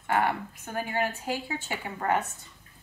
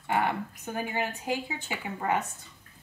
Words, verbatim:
Um, so then you're going to take your chicken breast